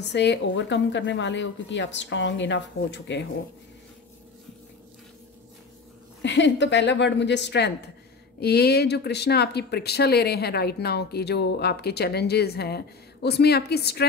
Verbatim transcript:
से ओवरकम करने वाले हो क्योंकि आप स्ट्रांग इनफ हो चुके हो। तो पहला वर्ड मुझे स्ट्रेंथ। ये जो कृष्णा आपकी परीक्षा ले रहे हैं राइट नाउ की, जो आपके चैलेंजेस हैं उसमें आपकी स्ट्रेंथ